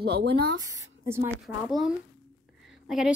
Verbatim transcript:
low enough is my problem. Like, I just